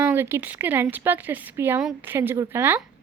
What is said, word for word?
அவங்க கிட்ஸ்க்கு lunch box ரெசிபியாகவும் செஞ்சு கொடுக்கலாம்.